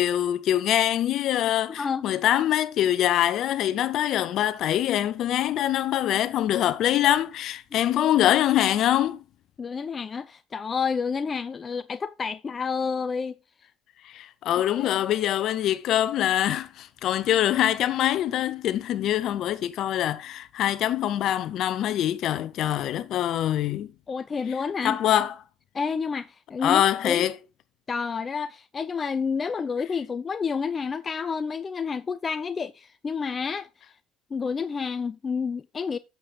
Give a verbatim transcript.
chiều chiều ngang với uh, Ờ. mười tám mét chiều dài á, thì nó tới gần ba tỷ em. Phương án đó nó có vẻ không được hợp lý lắm. Em có muốn gửi ngân hàng không? Gửi ngân hàng á? Trời ơi, gửi ngân hàng lại thấp tẹt bà ơi. Ừ đúng rồi, bây giờ bên Vietcom là còn chưa được hai chấm mấy nữa đó. Trình hình như hôm bữa chị coi là hai chấm không ba một năm hả gì, trời trời đất ơi, Ủa thiệt luôn hả? thấp quá. Ê nhưng mà Ờ thiệt. Trời đó. Ê nhưng mà nếu mà gửi thì cũng có nhiều ngân hàng nó cao hơn mấy cái ngân hàng quốc doanh á chị. Nhưng mà gửi ngân hàng em nghĩ